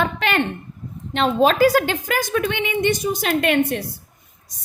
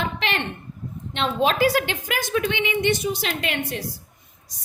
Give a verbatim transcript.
pen. Now what is the difference between in these two sentences?